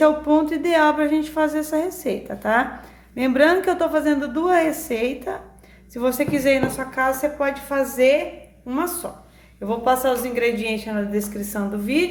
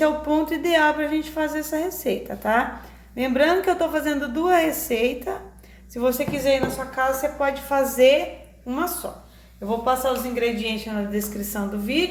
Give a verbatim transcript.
é o ponto ideal para a gente fazer essa receita, tá? Lembrando que eu tô fazendo duas receitas. Se você quiser ir na sua casa, você pode fazer uma só. Eu vou passar os ingredientes na descrição do vídeo.